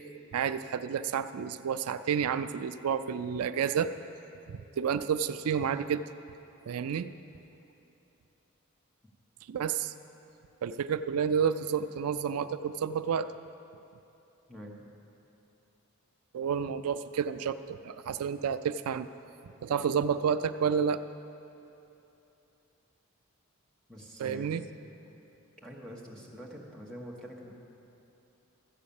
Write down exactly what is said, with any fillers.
عادي تحدد لك ساعة في الأسبوع، ساعتين يا عم في الأسبوع في الأجازة، تبقى أنت تفصل فيهم عادي جدا، فاهمني؟ بس فالفكرة كلها أنت تقدر تظ- تنظم وقتك وتظبط وقتك. أيوة. هو الموضوع في كده مش أكتر، على حسب أنت هتفهم هتعرف تظبط وقتك ولا لأ، بس فاهمني؟ ايوه يا اسطى، بس دلوقتي انت زي ما قلت لك